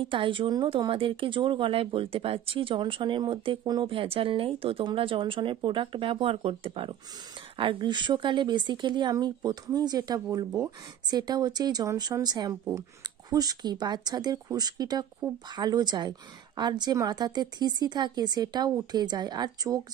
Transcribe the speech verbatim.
তাই জন্য তোমাদেরকে জোর গলায় বলতে পারছি জনসনের মধ্যে কোনো ভেজাল নেই, তো তোমরা জনসনের প্রোডাক্ট ব্যবহার করতে পারো। আর গ্রীষ্মকালে বেসিক্যালি আমি প্রথমেই যেটা বলবো সেটা হচ্ছে এই জনসন শ্যাম্পু। খুশকি, বাচ্চাদের খুশকিটা খুব ভালো যায়, আর যে মাথাতে থিসি থাকে সেটাও উঠে যায়, আর চোখ